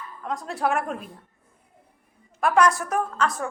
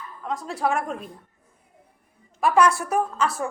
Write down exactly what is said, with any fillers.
আমার সঙ্গে ঝগড়া করবি না। পাপা আসো তো, আসো।